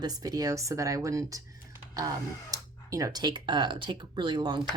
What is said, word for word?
this video so that I wouldn't, um, you know, take uh, take a really long time.